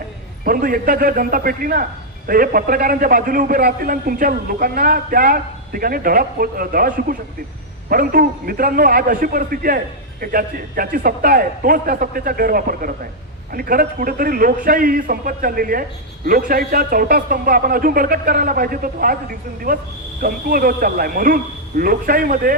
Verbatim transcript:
परंतु एकदा जेव्हा जनता पेटली ना तर हे पत्रकारांच्या बाजूला उभे राहतील आणि तुमच्या लोकांना त्या ठिकाणी धडा धडा शिकू शकतील. परंतु मित्रांनो, आज अशी परिस्थिती आहे की ज्याची ज्याची सत्ता आहे तोच त्या सत्तेचा गैरवापर करत आहे. आणि खरंच कुठेतरी लोकशाही ही संपत चाललेली आहे. लोकशाहीचा चौथा स्तंभ आपण अजून बळकट करायला पाहिजे, तर तो आज दिवसेंदिवस कमकुवत होत चाललाय. म्हणून लोकशाहीमध्ये